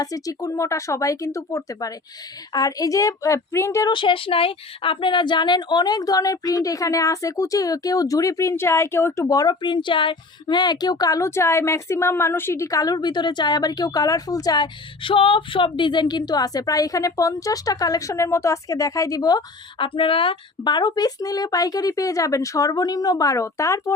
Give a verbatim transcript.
আছে, চিকুন মোটা সবাই কিন্তু পরতে পারে। আর এই যে প্রিন্টেরও শেষ নাই, আপনারা জানেন অনেক ধরনের প্রিন্ট এখানে আছে। কুচি কেউ জুড়ি প্রিন্ট চায়, কেউ একটু বড় প্রিন্ট চায়, হ্যাঁ কেউ কালো চায়, ম্যাক্সিমাম মানুষ এটি কালোর ভিতরে চায়, আবার কেউ কালারফুল চায়, সব সব ডিজাইন কিন্তু আছে। প্রায় এখানে পঞ্চাশটা কালেকশনের মতো আজকে দেখাই দিব। আপনারা বারো পিস নিলে পাইকারি পেয়ে যাবেন, সর্বনিম্ন বারো। তারপর